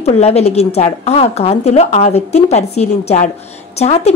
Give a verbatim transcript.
పుల్ల వెలిగించాడు. ఆ కాంతిలో ఆ వ్యక్తిని పరిశీలించాడు. ఛాతి